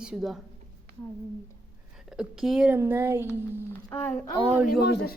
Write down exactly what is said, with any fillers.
Сюда. А, Керем, не... А, а, а не можна